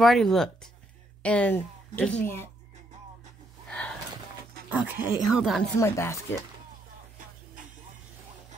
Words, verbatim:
I've already looked. And give me it. Okay, hold on. It's in my basket.